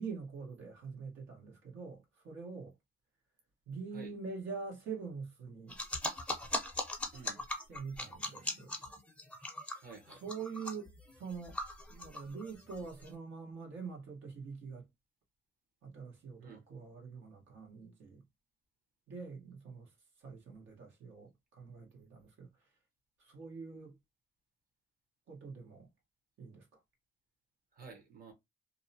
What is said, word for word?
B のコードで始めてたんですけど、それを D メジャーセブンスにしてみたんです。はい、そういうそのだからルートはそのまんまで、まあ、ちょっと響きが新しい音が加わるような感じで、その最初の出だしを考えてみたんですけど、そういうことでもいいんですか？はい、まあ